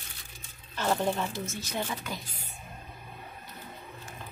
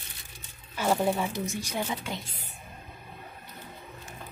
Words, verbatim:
Ela vai levar duas, a gente leva três.